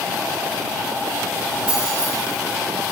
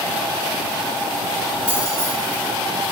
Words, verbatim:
(no speech)